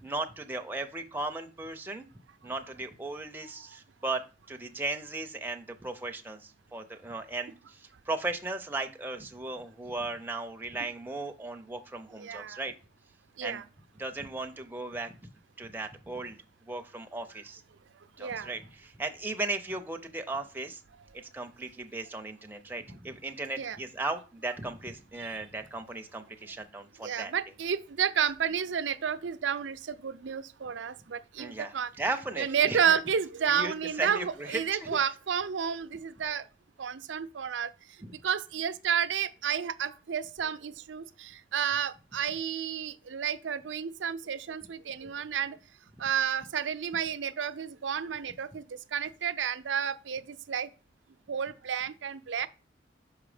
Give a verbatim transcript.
not to the every common person, not to the oldest, but to the Gen Zs and the professionals for the uh, and professionals like us who are, who are now relying more on work from home jobs, Yeah. right? And Yeah. doesn't want to go back to that old work from office jobs, Yeah. right? And even if you go to the office, it's completely based on internet, right? If internet Yeah. is out, that company uh, that company is completely shut down for Yeah, that but day. if the company's uh, network is down, it's a good news for us. But Mm, if the yeah, con- the definitely. network is We down used to in the ho- in celebrate. the work from home, this is the concern for us. Because yesterday I have faced some issues. Uh, I like uh, doing some sessions with anyone, and uh, suddenly my network is gone. My network is disconnected, and the page is like whole blank and black.